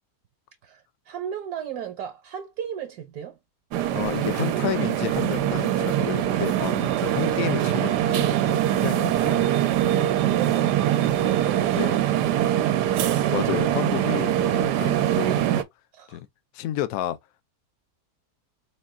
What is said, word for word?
한 명당이면 그러니까 한 게임을 칠 때요? 어, 이게 한 타임이 이제 한 명당 한 게임을 치면 맞아요. 한국이 이제 심지어 다